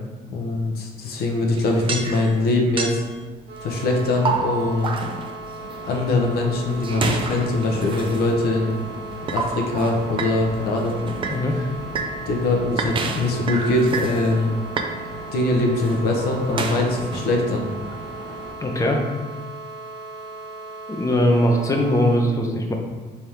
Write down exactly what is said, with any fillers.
Und deswegen würde ich, glaube ich, nicht mein Leben jetzt verschlechtern, um andere Menschen, die man nicht kennt, zum Beispiel irgendwelche Leute in Afrika oder, keine Ahnung, mhm. den Leuten, wo es nicht so gut geht, äh, Dinge leben zu verbessern, aber meins zu verschlechtern. Okay. Äh, macht Sinn, warum würdest du es nicht machen?